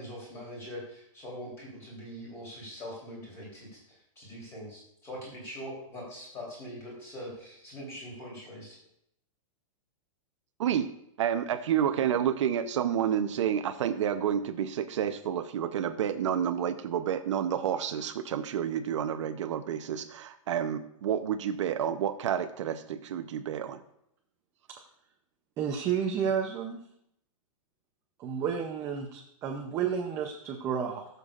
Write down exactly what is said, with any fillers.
off manager, so I want people to be also self-motivated to do things. So I keep it short, that's, that's me, but uh, some interesting points raised. Lee, um, if you were kind of looking at someone and saying, I think they are going to be successful, if you were kind of betting on them like you were betting on the horses, which I'm sure you do on a regular basis, um, what would you bet on? What characteristics would you bet on? Enthusiasm and willingness, and willingness to grow.